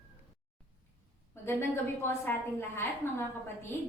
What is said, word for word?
Magandang gabi po sa ating lahat, mga kapatid.